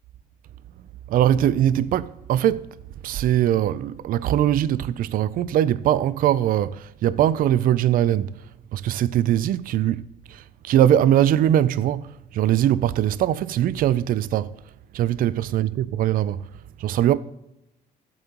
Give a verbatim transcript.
Alors, il était- il n'était pas. En fait, c'est euh, la chronologie des trucs que je te raconte. Là, il n'est pas encore. euh, Il n'y a pas encore les Virgin Islands. Parce que c'était des îles qui lui, qu'il avait aménagées lui-même, tu vois. Genre, les îles où partaient les stars, en fait, c'est lui qui a invité les stars, qui a invité les personnalités pour aller là-bas. Genre, ça lui a.